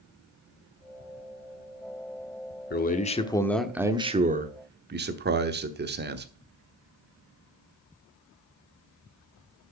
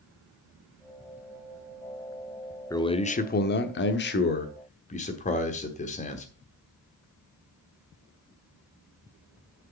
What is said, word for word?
Your ladyship will not, I am sure, be surprised at this answer.